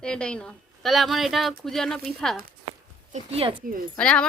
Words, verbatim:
এটাই না, তাহলে আমার এটা খুঁজে আনা পৃথা কি আছে মানে আমার